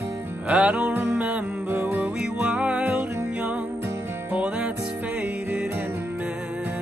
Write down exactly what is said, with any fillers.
I don't remember, were we wild and young? All that's faded